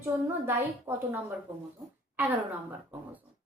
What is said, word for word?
জন্য দায়ী কত নাম্বার ক্রোমোজোম? এগারো নাম্বার ক্রোমোজোম।